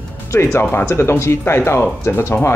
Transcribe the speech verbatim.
最早把这个东西带到整个从化